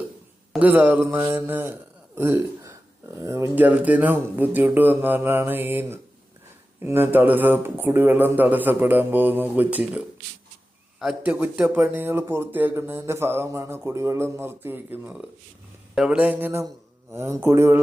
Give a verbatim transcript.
പങ്ക് തകർന്നതിന് ജലത്തിനും ബുദ്ധിമുട്ട് വന്നതാണ് ഈ ഇന്ന് തടസ്സ കുടിവെള്ളം തടസ്സപ്പെടാൻ പോകുന്നു കൊച്ചിയിൽ. അറ്റകുറ്റപ്പണികൾ പൂർത്തിയാക്കുന്നതിൻ്റെ ഭാഗമാണ് കുടിവെള്ളം നിർത്തിവെക്കുന്നത്. എവിടെയെങ്കിലും കുടിവെള്ളം